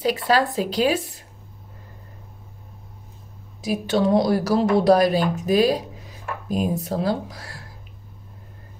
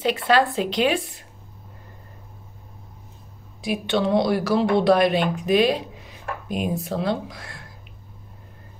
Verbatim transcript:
seksen sekiz. Cilt tonuma uygun buğday renkli bir insanım.